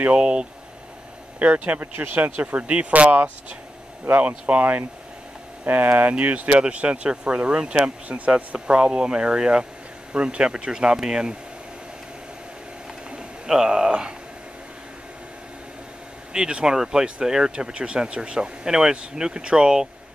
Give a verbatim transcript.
The old air temperature sensor for defrost, that one's fine, and use the other sensor for the room temp since that's the problem area. Room temperature's not being uh, you just want to replace the air temperature sensor. So anyways, new control.